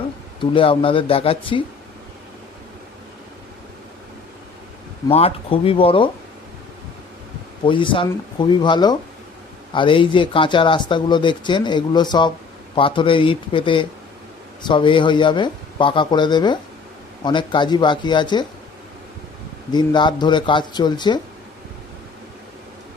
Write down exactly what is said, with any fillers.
তুলে আপনাদের দেখাচ্ছি। মাঠ খুবই বড়, পজিশন খুবই ভালো। আর এই যে কাঁচা রাস্তাগুলো দেখছেন, এগুলো সব পাথরের ইট পেতে সব এ হয়ে যাবে, পাকা করে দেবে। অনেক কাজই বাকি আছে, দিন রাত ধরে কাজ চলছে।